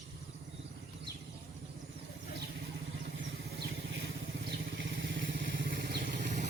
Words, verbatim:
(no speech)